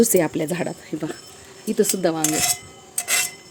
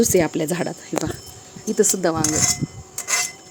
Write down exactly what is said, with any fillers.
आहे आपल्या झाडात. हे पहा इथं सुद्धा वांग.